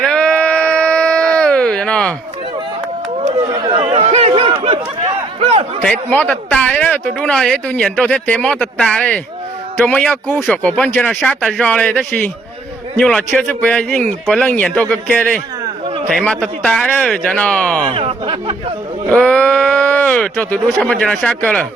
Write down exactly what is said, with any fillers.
เนาะเทศมอตตาเลยตัวดูหน่อยตัวเหยียนตัวเทศเทมอตตาเลยตัวไม่ยากกู้สกปรกจะน่าชาตาจอเลยแต่สิnhiều là chưa giúp bây giờ bây giờ nhìn tôi cái kia đi thấy mà tạt ta đó cho nó ơ cho tụi đứa sao mà cho nó sao cơ là